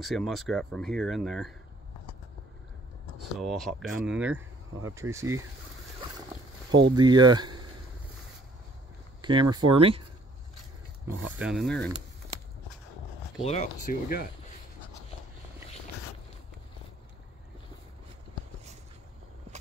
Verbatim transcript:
See a muskrat from here in there, so I'll hop down in there. I'll have Tracy hold the uh, camera for me. I'll hop down in there and pull it out, see what we got.